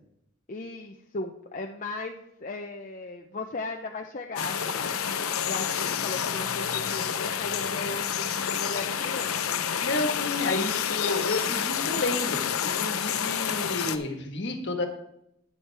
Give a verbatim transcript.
Isso, é mais. É, você ainda vai chegar no. Eu acho que você falou que não tinha feito, mas ele ganhou o Oscar de melhor ator. Não, sim, aí tipo, eu, eu vi isso, eu lembro. Inclusive, vi toda